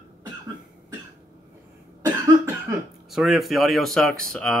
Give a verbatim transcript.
Sorry if the audio sucks. Uh